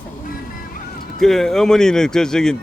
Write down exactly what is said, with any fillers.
그 어머니는 그 저기